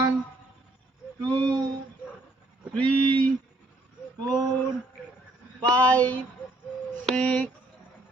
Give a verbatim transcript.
One, two, three, four, five, six,